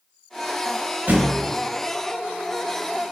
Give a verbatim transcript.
(no speech)